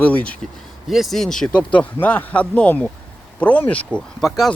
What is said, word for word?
невеличкі. Є інші. Тобто на одному проміжку показує